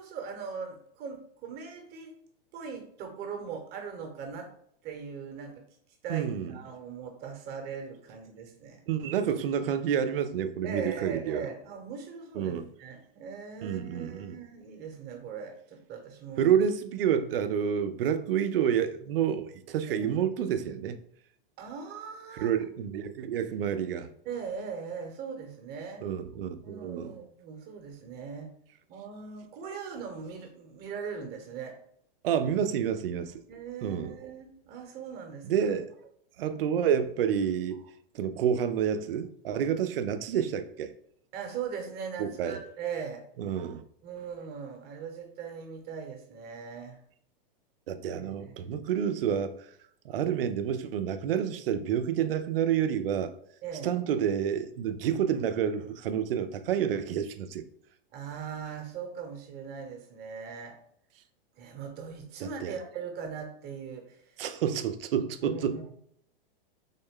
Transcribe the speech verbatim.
そう、あのコ、コメディっぽいところもあるのかなっていう、なんか期う待ん。感を持たされる感じですね。うん、なんかそんな感じありますね、これええ、見る限りは。ええ、ええ、あ、面白そうですうん。ね。うんうんうん。ええ、いいですね、これ。ちょっと私も。フローレンス・ピューは、あの、ブラックウィドウやの、確か妹ですよね。フローあレ役、役回りが。あ、ええ、ええ、ええ、そうですね。うんうんううん。んうん、そうですね。ああ、こういうのも見る、見られるんですね。あ、見ます、見ます、見ます。へうん。え、あ、そうなんですか。で、あとはやっぱり、その後半のやつ、あれが確か夏でしたっけ？あ、そうですね、夏。公開。ええ、うん。うん、あれは絶対に見たいですね。だってあの、トム・クルーズは、ある面でもしも亡くなるとしたら病気で亡くなるよりは、ええ、スタントで、事故で亡くなる可能性の高いような気がしますよ。ああ、そうかもしれないですね。でも、どいつだって、までやってるかなっていう。そうそうそうそうそう。